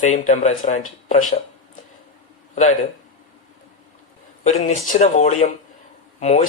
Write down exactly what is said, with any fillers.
Same temperature and pressure. അതായത് ഒരു നിശ്ചിത വോളിയം